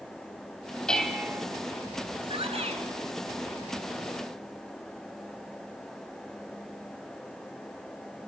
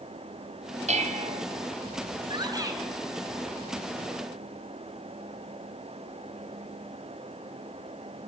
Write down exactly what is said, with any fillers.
(no speech)